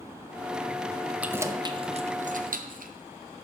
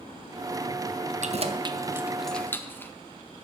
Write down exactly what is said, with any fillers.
(no speech)